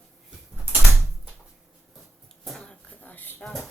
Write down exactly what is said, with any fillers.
Arkadaşlar